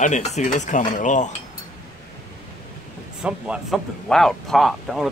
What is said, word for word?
I didn't see this coming at all. Something, something loud popped. I don't know